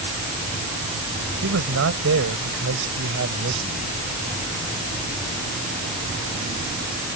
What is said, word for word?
He was not there because he had risen.